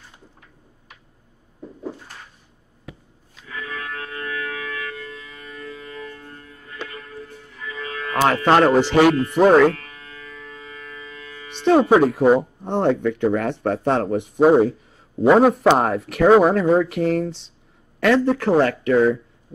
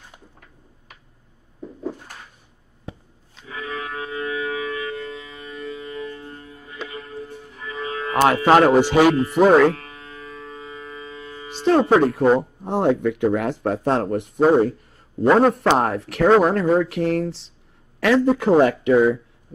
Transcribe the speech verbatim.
I thought it was Hayden Fleury. Still pretty cool. I like Victor Rask, but I thought it was Fleury. One of five. Carolina Hurricanes and the Collector.